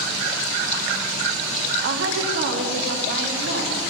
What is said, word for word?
A hundred dollars is a fine price.